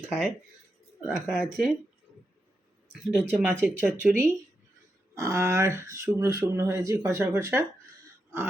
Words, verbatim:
খায় রাখা আছে। এটা হচ্ছে মাছের চচ্চড়ি, আর শুকনো শুকনো হয়েছে কষা কষা,